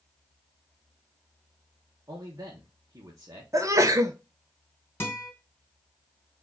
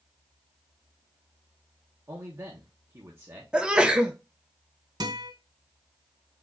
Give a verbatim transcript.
Only then, he would say.